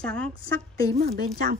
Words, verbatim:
trắng sắc tím ở bên trong.